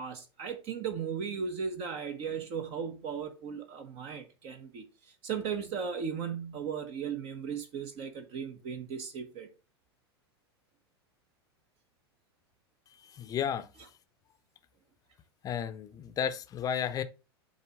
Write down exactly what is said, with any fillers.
past. I think the movie uses the idea to show how powerful a mind can be. Sometimes the, even our real memories feels like a dream when they save it. Yeah, and that's why I